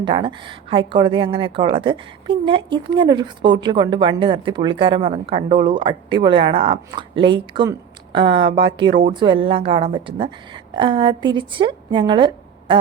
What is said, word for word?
ാണ് ഹൈക്കോടതി അങ്ങനെയൊക്കെ ഉള്ളത്. പിന്നെ ഇങ്ങനൊരു സ്പോട്ടിൽ കൊണ്ട് വണ്ടി നിർത്തി പുള്ളിക്കാരൻ പറഞ്ഞു, കണ്ടോളൂ, അടിപൊളിയാണ്, ആ ലേക്കും ബാക്കി റോഡ്സും എല്ലാം കാണാൻ പറ്റുന്ന. തിരിച്ച് ഞങ്ങൾ